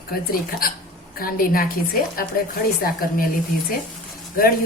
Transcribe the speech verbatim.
ગજરી ખાંડી નાખી છે. આપણે ખડી સાકર મેં લીધી છે. ગળ્યું